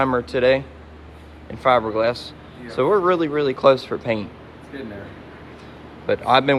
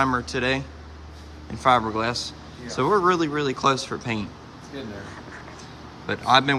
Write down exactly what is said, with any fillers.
primer today in fiberglass. Yeah. So we're really, really close for paint. It's getting there. But I've been